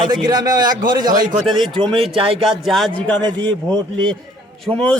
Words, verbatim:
গ্রামে এক ঘরে জমি জায়গা যা যেখানে দিয়ে ভোট নিয়ে সমস্ত